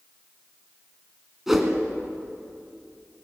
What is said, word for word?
(no speech)